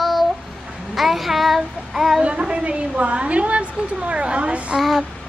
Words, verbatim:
I have um, you don't have school tomorrow. I have